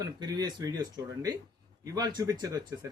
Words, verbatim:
Previous videos చూడండి. ఇవాళ చూపించేది వచ్చేసరికి